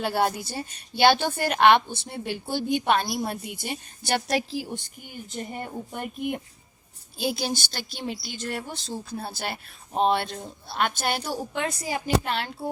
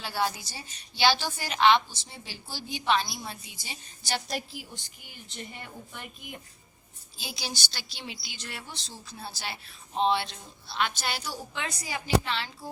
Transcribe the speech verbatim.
लगा दीजिए, या तो फिर आप उसमें बिल्कुल भी पानी मत दीजिए जब तक कि उसकी जो है ऊपर की एक इंच तक की मिट्टी जो है वो सूख ना जाए। और आप चाहे तो ऊपर से अपने प्लांट को